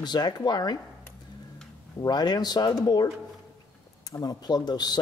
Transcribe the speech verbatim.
Exact wiring. Right hand side of the board. I'm going to plug those